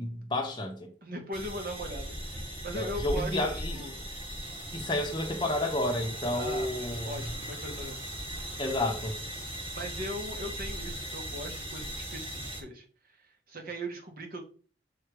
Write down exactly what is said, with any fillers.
Bastante. Depois eu vou dar uma olhada. Mas é, o jogo de, e, e saiu a segunda temporada agora, então. Ah, ótimo, vai fazer. Exato. Mas eu, eu tenho isso, eu gosto de coisas específicas. Só que aí eu descobri que eu